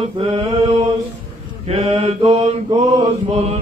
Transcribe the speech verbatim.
Θεός και τον κόσμο.